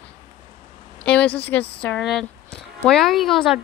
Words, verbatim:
Anyways, let's get started. Why are you guys out